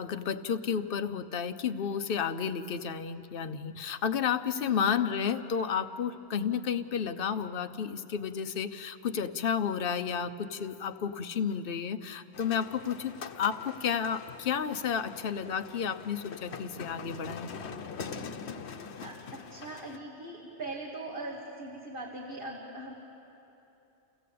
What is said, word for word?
अगर बच्चों के ऊपर होता है कि वो उसे आगे लेके जाएँ या नहीं। अगर आप इसे मान रहे हैं तो आपको कहीं न कहीं पे लगा होगा कि इसकी वज़ह से कुछ अच्छा हो रहा है या कुछ आपको खुशी मिल रही है। तो मैं आपको पूछूँ आपको क्या क्या ऐसा अच्छा लगा कि आपने सोचा कि इसे आगे बढ़ाएँ? अ, अच्छा ये कि पहले तो अ, सीधी-सी बात है कि अब हम